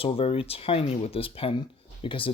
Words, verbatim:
so very tiny with this pen because it